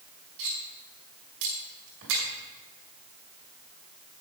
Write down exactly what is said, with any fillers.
(no speech)